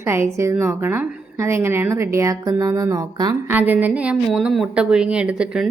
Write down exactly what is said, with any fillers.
Try ചെയ്ത് നോക്കണം. അതെങ്ങനെയാണ് റെഡിയാക്കുന്നതെന്ന് നോക്കാം. ആദ്യം തന്നെ ഞാൻ മൂന്ന് മുട്ട പുഴുങ്ങി എടുത്തിട്ടുണ്ട്.